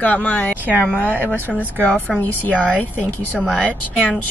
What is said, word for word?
got my camera. It was from this girl from U C I. Thank you so much. And